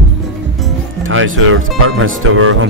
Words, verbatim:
Thai Department store on